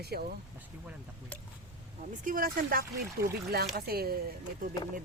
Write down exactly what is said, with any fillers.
Siya, oh. Maski walang duckweed. Oh, miski wala siyang duckweed, tubig lang kasi may tubig, may